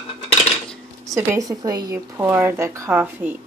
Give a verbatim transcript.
So basically you pour the coffee